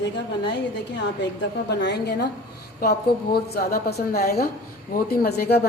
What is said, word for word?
जगह बनाए, ये देखिए आप एक दफ़ा बनाएंगे ना तो आपको बहुत ज़्यादा पसंद आएगा, बहुत ही मज़े का